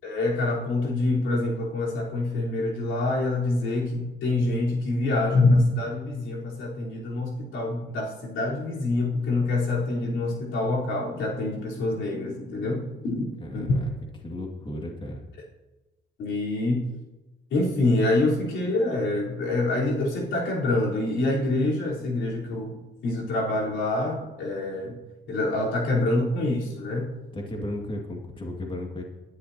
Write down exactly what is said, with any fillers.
É, cara, a ponto de, por exemplo, eu conversar com a enfermeira de lá e ela dizer que tem gente que viaja para a cidade vizinha para ser atendida no hospital da cidade vizinha porque não quer ser atendido no hospital local, que atende pessoas negras, entendeu? Caraca, que loucura, cara. E, enfim, aí eu fiquei, é, é, aí eu sei que tá quebrando. E, e a igreja, essa igreja que eu fiz o trabalho lá, é, ela, ela tá quebrando com isso, né? Tá quebrando, com- com- tipo, quebrando com